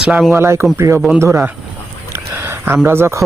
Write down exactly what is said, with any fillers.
আসসালামু আলাইকুম প্রিয় বন্ধুরা, আমরা যখন